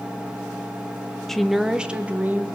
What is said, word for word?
She nourished a dream